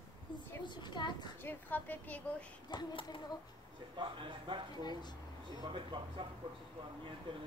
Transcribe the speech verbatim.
zéro sur quatre. Je vais frapper pied gauche. Dernier pénal. C'est pas un smartphone. C'est pas mettre ça pour quoi que ce soit ni internet.